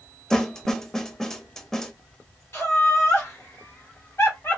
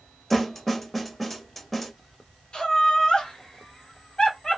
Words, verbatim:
(no speech)